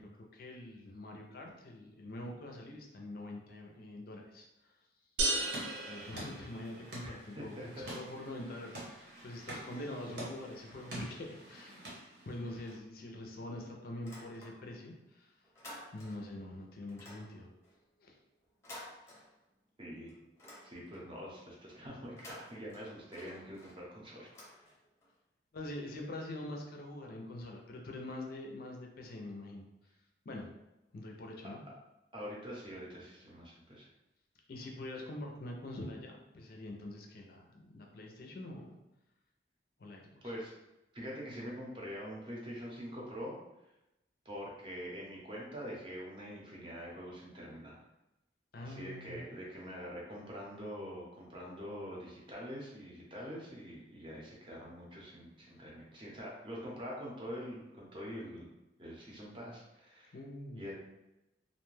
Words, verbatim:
Yo creo que el Mario Kart, el, el nuevo que va a salir, está en noventa eh, dólares. Imagínate comprarte un juego por noventa dólares. Pues estás condenado a solo jugar ese juego porque, pues no sé si el resto van a estar también por ese precio. No sé, no, no tiene mucho sentido. Sí, sí, pues no, esto está muy caro. Y además usted no quiere comprar consola. No, sí, siempre ha sido más caro jugar en consola, pero tú eres más de, más de P C, me imagino. Bueno, doy por hecho, ¿no? A- a- ahorita sí, ahorita sí estoy más en P C. Y si pudieras comprarte una consola ya, pues sería entonces que la, la PlayStation o, o la Xbox. Pues fíjate que sí me compré un PlayStation cinco Pro porque en mi cuenta dejé una infinidad de juegos sin terminar. Así de Ah, que, de que me agarré comprando, comprando digitales y digitales y, y ahí se quedaron muchos sin, sin terminar. O sea, los compraba con todo el, con todo y el, el Season Pass. y uh,